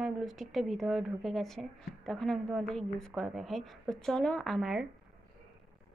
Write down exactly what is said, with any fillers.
আমার গ্লু স্টিকটা ভিতরে ঢুকে গেছে, তখন আমি তোমাদের ইউজ করা দেখাই। তো চলো আমার